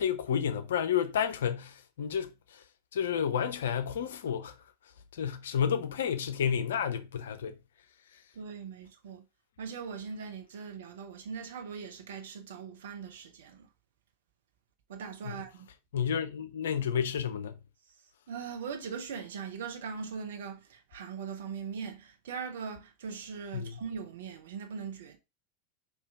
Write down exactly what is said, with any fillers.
它有苦一点的，不然就是单纯你这就是完全空腹，就什么都不配吃甜品，那就不太对。对，没错。而且我现在你这聊到，我现在差不多也是该吃早午饭的时间了。我打算，嗯、你就是那你准备吃什么呢？呃，我有几个选项，一个是刚刚说的那个韩国的方便面，第二个就是葱油面，我现在不能决